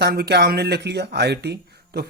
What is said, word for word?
स्थान पे क्या हमने लिख लिया आई टी, तो